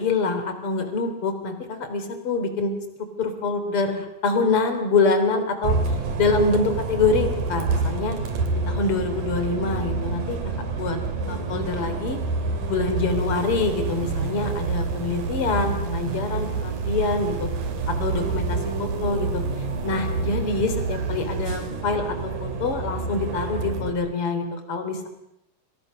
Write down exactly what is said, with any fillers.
hilang atau nggak numpuk, nanti Kakak bisa tuh bikin struktur folder tahunan, bulanan, atau dalam bentuk kategori gitu, Kak. Misalnya di tahun dua ribu dua puluh lima gitu, nanti Kakak buat, eee, folder lagi bulan Januari gitu, misalnya ada penelitian, pengajaran, pengabdian gitu, atau dokumentasi foto gitu. Nah, jadi setiap kali ada file atau foto langsung ditaruh di foldernya gitu. Kalau misal